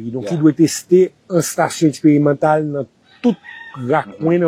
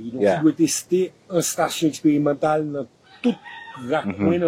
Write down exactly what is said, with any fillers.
Donc, yeah. il doit tester une station expérimentale dans tout raccoin. Mm-hmm.